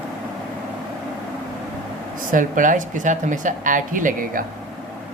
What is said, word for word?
Surprise के साथ हमेशा ऐट ही लगेगा।